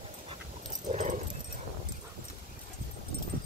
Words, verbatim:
(no speech)